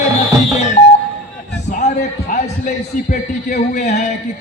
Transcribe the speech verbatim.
नतीजे सारे फैसले इसी पे टिके हुए हैं कि